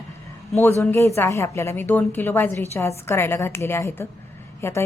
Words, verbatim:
मोजून घ्यायचं आहे आपल्याला. मी दोन किलो बाजरीच्या आज करायला घातलेल्या आहेत. हे आता